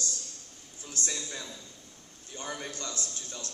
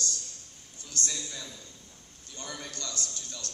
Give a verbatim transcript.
From the same family, the R M A class of two thousand